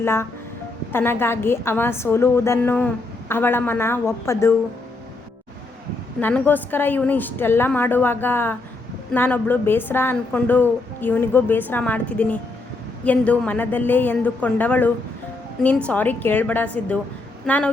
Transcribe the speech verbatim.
ಇಲ್ಲ. ತನಗಾಗಿ ಅವ ಸೋಲುವುದನ್ನು ಅವಳ ಮನ ಒಪ್ಪದು. ನನಗೋಸ್ಕರ ಇವನು ಇಷ್ಟೆಲ್ಲ ಮಾಡುವಾಗ ನಾನೊಬ್ಬಳು ಬೇಸರ ಅಂದ್ಕೊಂಡು ಇವನಿಗೂ ಬೇಸರ ಮಾಡ್ತಿದ್ದೀನಿ ಎಂದು ಮನದಲ್ಲೇ ಎಂದುಕೊಂಡವಳು. ನೀನು ಸಾರಿ ಕೇಳಬೇಡ ಸಿದ್ದು, ನಾನು